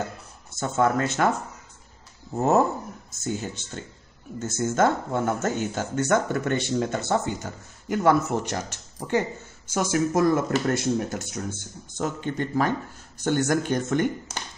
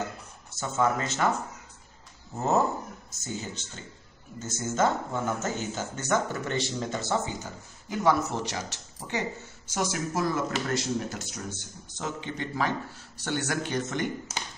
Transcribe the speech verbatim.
So formation of O C H three. This is the one of the ether. These are preparation methods of ether in one flow chart. Okay. So simple preparation method, students. So keep it in mind. So listen carefully.